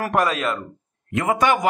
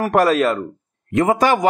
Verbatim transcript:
పాలయ్యారు. యువత